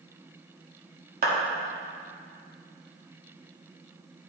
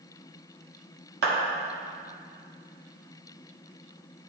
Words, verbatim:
(no speech)